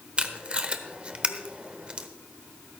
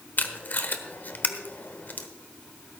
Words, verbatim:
(no speech)